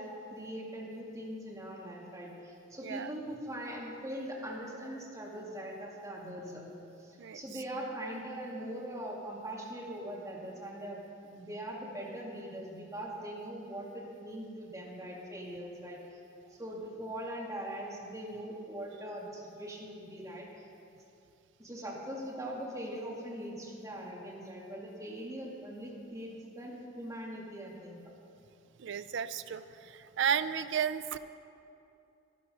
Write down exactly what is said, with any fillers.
create and do things in our life, right? So Yeah. people who find fail to understand the struggles, right, of the others. So they Right. are kinder and more uh, compassionate over the others, and uh, they are the better leaders because they know what it means to them, right? Failures, right? So to fall and arise, they know what uh, the situation would be, right? So success without the failure often leads to the arrogance, right? But the failure only creates the humanity, I think. Yes, that's true. And we can say